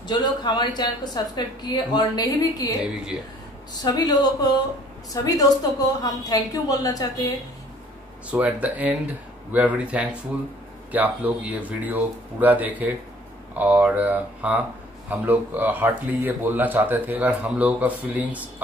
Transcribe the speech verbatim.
जो लोग हमारे चैनल को सब्सक्राइब किए और नहीं भी किए नहीं भी किए सभी लोगों को, सभी दोस्तों को हम थैंक यू बोलना चाहते हैं। सो at the end we are very thankful कि आप लोग ये वीडियो पूरा देखे। और हाँ, हम लोग हार्टली ये बोलना चाहते थे, अगर हम लोगों का फीलिंग्स